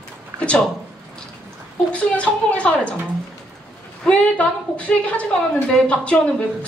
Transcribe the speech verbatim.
그쵸? 복수는 성공의 사례잖아. 왜 나는 복수 얘기 하지도 않았는데 박지원은 왜 복수